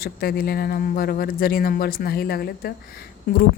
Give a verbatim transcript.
शकता दिलेल्या नंबरवर. जरी नंबर्स नाही लागले तर ग्रुप